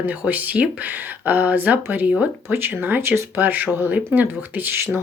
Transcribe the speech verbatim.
осіб за період, починаючи з першого липня двохтисячного